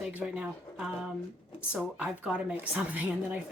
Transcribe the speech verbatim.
eggs right now. Um, so I've got to make something, and then I